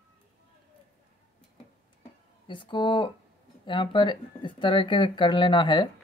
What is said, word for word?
इसको यहाँ पर इस तरह के कर लेना है।